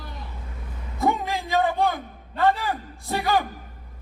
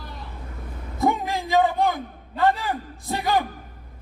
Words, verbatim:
국민 여러분, 나는 지금